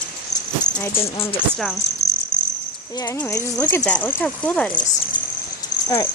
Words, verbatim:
I didn't want to get stung. But yeah, anyways, look at that. Look how cool that is. Alright.